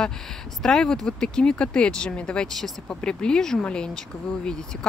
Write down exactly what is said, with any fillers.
застраивают вот такими коттеджами. Давайте сейчас я приближу маленечко, вы увидите.